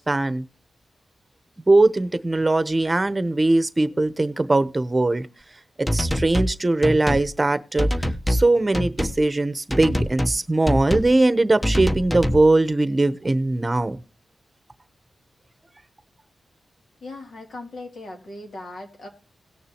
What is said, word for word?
span, both in technology and in ways people think about the world. It's strange to realize that uh, so many decisions, big and small, they ended up shaping the world we live in now. Yeah, I completely agree that. Uh,